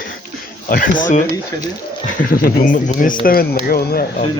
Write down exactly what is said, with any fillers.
Aysu bunu, bunu istemedin aga, onu al.